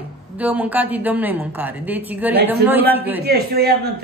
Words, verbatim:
De mâncat îi dăm noi mâncare, de țigări îi dăm noi țigări.